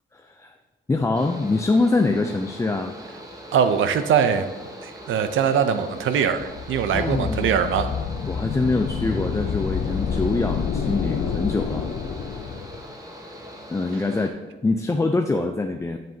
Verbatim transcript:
你好，你生活在哪个城市啊？啊，我是在呃加拿大的蒙特利尔，你有来过蒙特利尔哦，吗？我还真没有去过，但是我已经久仰其名很久了。嗯，应该在，你生活了多久了在那边？